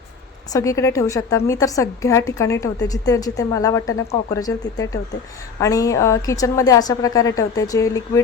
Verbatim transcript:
सगळीकडे ठेवू शकता. मी तर सगळ्या ठिकाणी ठेवते, जिथे जिथे मला वाटतं ना कॉक्रोच तिथे ठेवते. आणि किचनमध्ये अशा प्रकारे ठेवते, जे लिक्विड